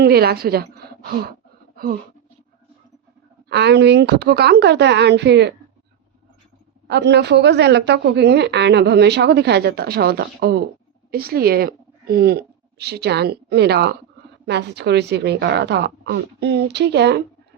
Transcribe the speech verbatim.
Relax हो जा। हो हो एंड विंग खुद को काम करता है एंड फिर अपना फोकस देने लगता कुकिंग में। एंड अब हमें शाह को दिखाया जाता शाह होता ओह इसलिए शिचैन मेरा मैसेज को रिसीव नहीं कर रहा था। ठीक है